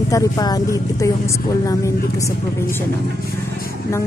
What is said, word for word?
Taripan, dito yung school namin dito sa probinsya ng, ng